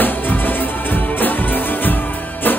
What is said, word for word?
(no speech)